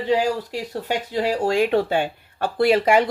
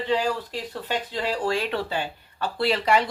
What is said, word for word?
जो है उसके सुफिक्स जो है ओ एट होता है। अब कोई अल्काइल